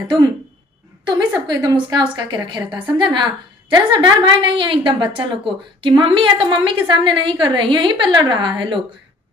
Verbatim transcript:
तुम तुम्हें सबको एकदम उसका उसका के रखे रहता है, समझा ना। जरा सा डर भाई नहीं है एकदम बच्चा लोग को कि मम्मी है तो मम्मी के सामने नहीं कर रहे, यहीं पे लड़ रहा है लोग।